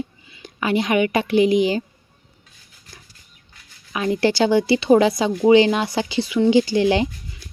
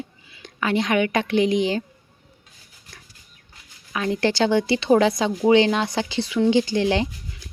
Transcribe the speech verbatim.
आणि हळद टाकलेली आहे आणि त्याच्यावरती थोडासा गूळ आहे ना असा खिसून घेतलेला आहे.